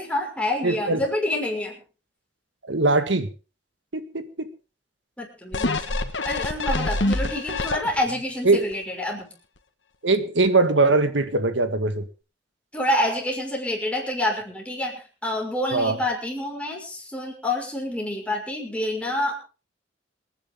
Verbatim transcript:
हाँ, है ये आंसर बट ये नहीं है। लाठी। बदतमीज। अ, अ, मैं बताती हूँ, चलो ठीक है, थोड़ा ना एजुकेशन से एक रिलेटेड है। अब बताओ। एक एक बार दोबारा रिपीट करना, क्या था क्वेश्चन? थोड़ा एजुकेशन से रिलेटेड है तो याद रखना, ठीक है? अ, बोल नहीं हाँ पाती हूँ मैं, सुन और सुन भी नहीं पाती, बिना